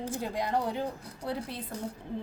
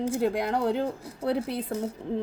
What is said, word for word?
അഞ്ച് രൂപയാണ് ഒരു ഒരു പീസ്